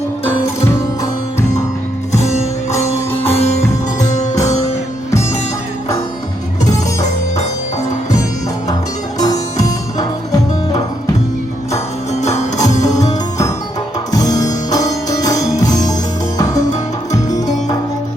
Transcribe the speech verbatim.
(no speech)